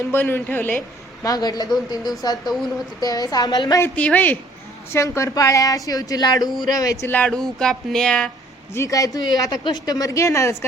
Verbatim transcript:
बनवून ठेवले मागडला दोन तीन दिवसात ऊन होतं त्यावेळेस आम्हाला माहिती होई शंकरपाळ्या शेवचे लाडू रव्याचे लाडू कापण्या जी काय तू आता कस्टमर घेणारच